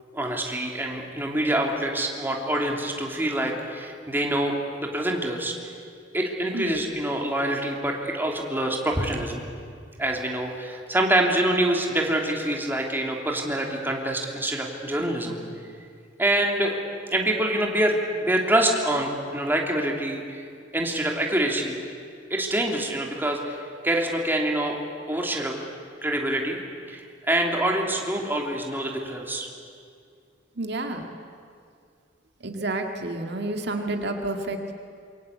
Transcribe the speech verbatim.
honestly, and you know media outlets want audiences to feel like they know the presenters. It increases you know loyalty, but it also blurs professionalism, as we know. Sometimes you know news definitely feels like a you know personality contest instead of journalism, and and people you know bear bear trust on you know likability instead of accuracy. It's dangerous, you know, because charisma can you know overshadow credibility, and the audience don't always know the difference. Yeah, exactly. You know, you summed it up perfectly.